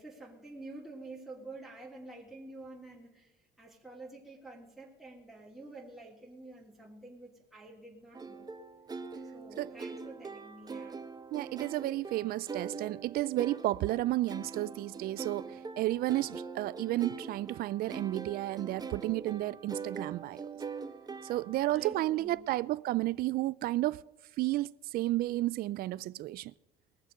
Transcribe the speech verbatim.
This is something new to me, so good. I have enlightened you on an astrological concept, and uh, you enlightened me on something which I did not know. So So, thanks for telling me. Yeah. yeah, it is a very famous test and it is very popular among youngsters these days. So, everyone is uh, even trying to find their M B T I and they are putting it in their Instagram bios. So, they are also I finding a type of community who kind of feels same way in same kind of situation.